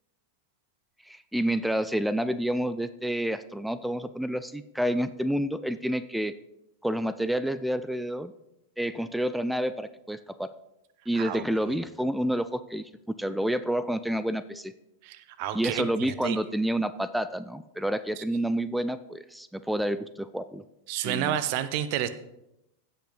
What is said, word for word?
Y mientras eh, la nave, digamos, de este astronauta, vamos a ponerlo así, cae en este mundo, él tiene que, con los materiales de alrededor, eh, construir otra nave para que pueda escapar. Y Ah, desde que lo vi, fue uno de los juegos que dije, pucha, lo voy a probar cuando tenga buena P C. ah, Y ok, eso lo vi cuando fíjate. tenía una patata, ¿no? Pero ahora que ya tengo una muy buena, pues me puedo dar el gusto de jugarlo. Suena Y bastante interesante